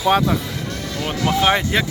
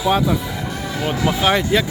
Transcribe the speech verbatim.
Патах, от, махають. Як,